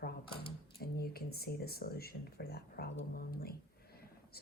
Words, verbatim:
problem, and you can see the solution for that problem only. So